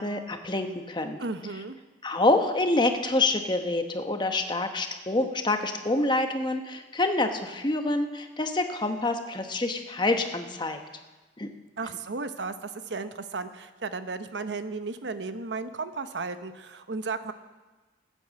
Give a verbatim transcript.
ablenken können. Mhm. Auch elektrische Geräte oder stark Strom, starke Stromleitungen können dazu führen, dass der Kompass plötzlich falsch anzeigt. Ach, so ist das. Das ist ja interessant. Ja, dann werde ich mein Handy nicht mehr neben meinen Kompass halten. Und sag mal,